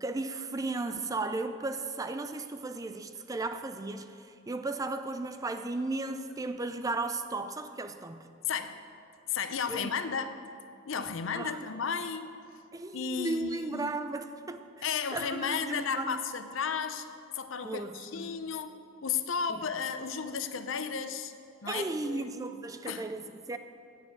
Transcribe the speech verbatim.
a diferença, olha, eu passei, eu não sei se tu fazias isto, se calhar fazias, eu passava com os meus pais imenso tempo a jogar ao stop. Sabes o que é o stop? Sei, sei, e ao Rei Manda, e ao Rei Manda também. E lembrava. É, o Rei Manda, dar passos atrás, saltar um pedacinho, o stop, uh, o jogo das cadeiras, não é? Ai, o jogo das cadeiras, isso é